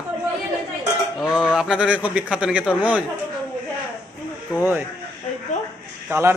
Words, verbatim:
ও আপনাদের খুব বিখ্যাত নাকি তরমুজ? কই কালার